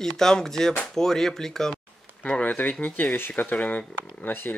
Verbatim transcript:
и там, где по репликам. Мора, это ведь не те вещи, которые мы носили.